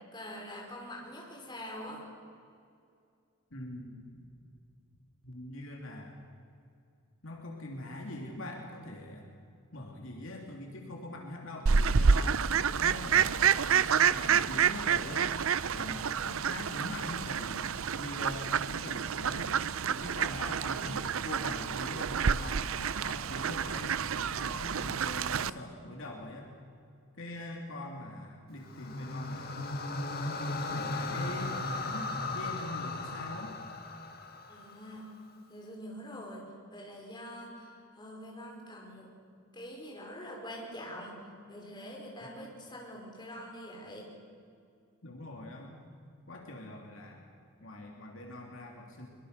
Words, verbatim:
Cờ là con mạnh nhất hay sao á? Ừm, như là nó có cái má gì các bạn có thể mở gì á, tôi nghĩ chứ không có mạnh nhất đâu. Sở mới đầu ấy á, cái con mà địch thì mình nó phải là cái viên năng lượng sao á. À, thì tôi nhớ rồi. Vậy là do uh, Venom cầm một cái gì đó rất là quan trọng. Vì thế người ta mới săn lùng Venom như vậy. Đúng rồi đó, quá trời rồi, là ngoài ngoài Venom ra còn sinh